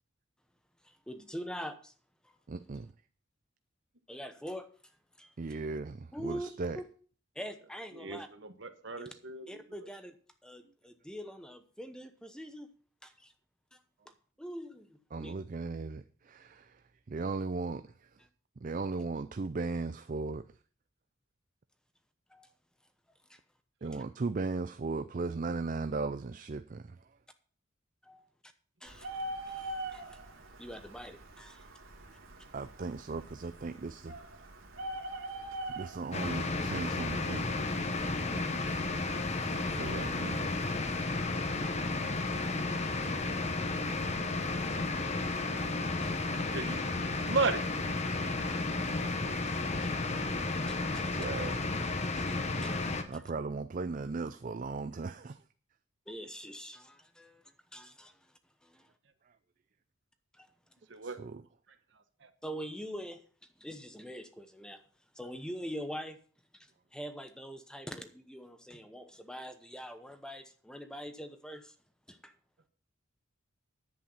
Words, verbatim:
With the two knobs? Mm-mm. I got four? Yeah, with a stack. That's, I ain't gonna yeah, lie. No Black Friday sale. Ever got a, a, a deal on a Fender Precision? Ooh. I'm nigga. looking at it. They only want they only want two bands for it. They want two bands for it plus ninety-nine dollars in shipping. You about to bite it? I think so, because I think this is this is the only money. I probably won't play nothing else for a long time. Yeah, shush. So, so when you and this is just a marriage question now. So when you and your wife have like those type of, you get what I'm saying, wants to buys, do y'all run by run it by each other first?